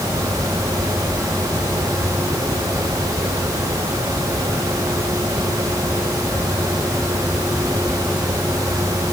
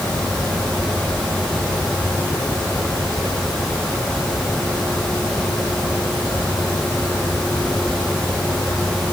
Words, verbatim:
(no speech)